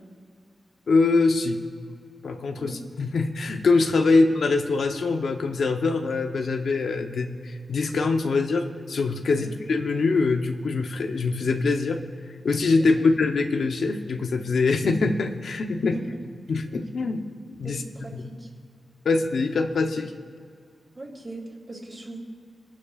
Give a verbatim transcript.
Heu, si. Par contre, si. Comme je travaillais dans la restauration, bah, comme serveur, heu, bah, j'avais, heu, des discounts, on va dire, sur quasi tous les menus, heu, du coup, je me ferais je me faisais plaisir. Aussi, j'étais pote avec le chef, du coup, ça faisait Et dis c'est pratique. ouais, c'était hyper pratique. Ok, parce que souvent